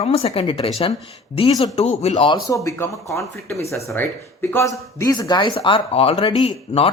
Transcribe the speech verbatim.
From a second iteration, these two will also become a conflict misses, right? Because these guys are already not